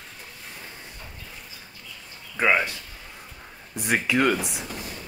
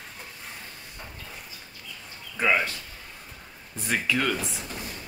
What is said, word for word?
Guys, the goods.